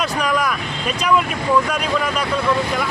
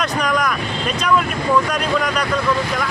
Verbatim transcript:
शासनाला त्याच्यावरती फौजदारी गुन्हा दाखल करून त्याला